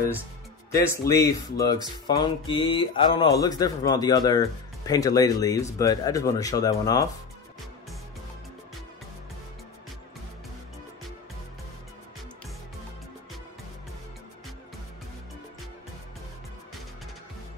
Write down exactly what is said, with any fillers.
This leaf looks funky. I don't know, it looks different from all the other Painted Lady leaves, but I just want to show that one off.